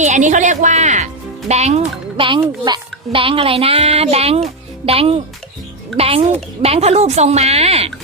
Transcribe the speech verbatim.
อันนี้เขาเรียกว่าแบงค์แบงค์แบงค์อะไรนะแบงค์แบงค์แบงค์แบงค์พระรูปทรงม้า